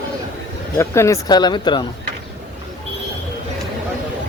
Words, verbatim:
कणीस खायला मित्रांनो.